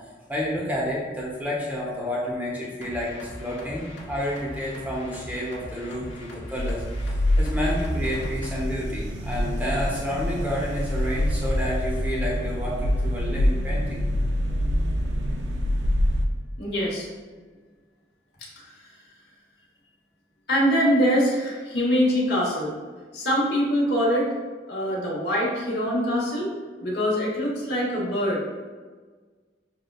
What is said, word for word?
When you look at it, the reflection of the water makes it feel like it's floating. Every detail from the shape of the roof to the colors is meant to create peace and beauty. And then a surrounding garden is arranged so that you feel like you're walking through a living painting. Yes. And then there's Himeji Castle. Some people call it uh, the White Heron Castle because it looks like a bird